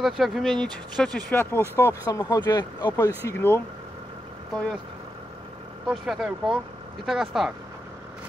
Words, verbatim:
Jak wymienić trzecie światło stop w samochodzie Opel Signum, to jest to światełko. I teraz tak,